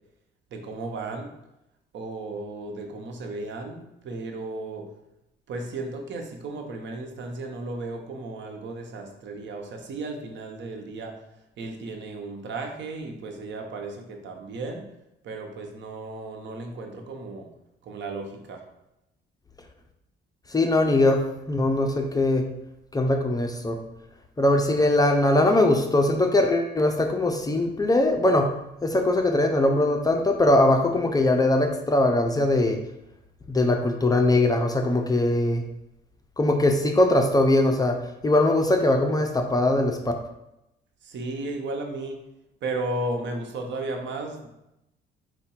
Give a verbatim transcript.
de cómo van o de cómo se vean, pero pues siento que así como a primera instancia no lo veo como algo de sastrería. O sea, sí, al final del día él tiene un traje y pues ella parece que también, pero pues no, no le encuentro como, como la lógica. Sí, no, ni yo. No, no sé qué, qué onda con eso. Pero a ver, sigue Lana. Lana me gustó. Siento que arriba está como simple. Bueno, esa cosa que trae en el hombro no tanto, pero abajo como que ya le da la extravagancia de, de la cultura negra. O sea, como que como que sí contrastó bien. O sea, igual me gusta que va como destapada del espalda. Sí, igual a mí, pero me gustó todavía más